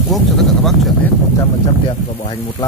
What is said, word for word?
cuốc cho tất cả các bác chuyển hết một trăm phần trăm tiền và bảo hành một năm.